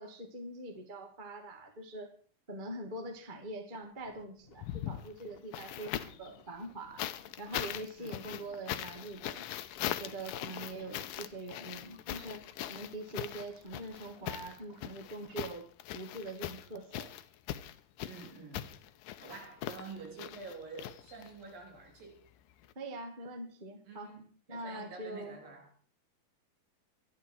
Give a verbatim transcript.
是经济比较发达，就是可能很多的产业这样带动起来，就导致这个地带非常的繁华，然后也会吸引更多的人来入住。我觉得可能也有一些原因，就是可能比起一些城镇生活啊，他们可能就更具有独自的这种特色。嗯嗯，来，等到有机会我上英国找你玩去。可以啊，没问题。好，嗯、那就。